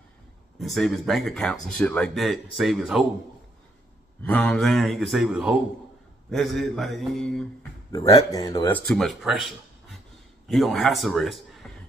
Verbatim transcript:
and save his bank accounts and shit like that. Save his hoe. You know what I'm saying? He can save his hoe. That's it. Like, the rap game, though, that's too much pressure. He on house arrest.